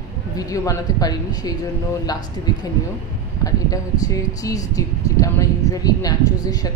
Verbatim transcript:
Video বানাতে পারিনি, সেই জন্য লাস্টে দেখে নিও। আর এটা হচ্ছে চিজ ডিপ, যেটা আমরা ইউজুয়ালি ন্যাচোসের সাথে